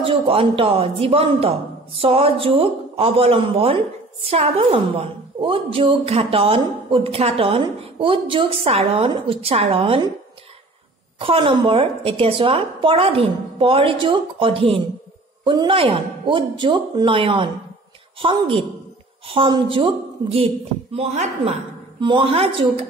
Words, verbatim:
যুগ অন্ত জীবন্ত, স যুগ অবলম্বন স্বাৱলম্বন, উদ যুগ ঘাটন উদ্ঘাটন, উদ যুগ চাৰণ উচ্চাৰণ। খ নম্বৰ এতিয়া চোৱা পৰাধীন, পৰ যুগ অধীন, উন্নয়ন উদ যুগ নয়ন, সংগীত সম যুগ গীত, মহাত্মা মহাযুগ